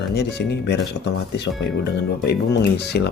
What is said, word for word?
Di sini beres otomatis Bapak Ibu, dengan Bapak Ibu mengisi